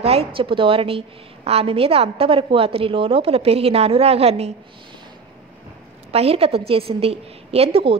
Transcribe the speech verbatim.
అఘాయిత్యపు ధోరణి, ఆమె మీద అంతవరకు అతని లోపల పెరిగిన అనురాగాన్ని బహిర్గతం చేసింది. ఎందుకు